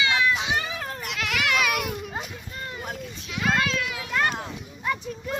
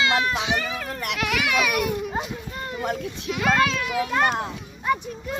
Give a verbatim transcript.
তোমার পাগলের মতন তোমার কি ছিল না